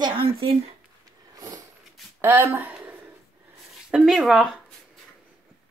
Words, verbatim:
down thin. Um, a mirror.